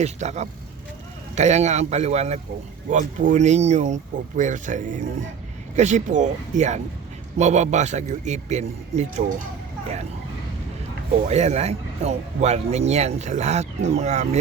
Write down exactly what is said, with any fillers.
Kaya nga ang paliwanag ko, huwag po ninyong pupwersahin. Kasi po, yan, mababasag yung ipin nito. Yan. O, ayan ay, no, warning yan sa lahat ng mga